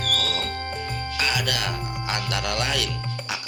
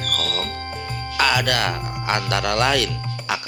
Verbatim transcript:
ada antara lain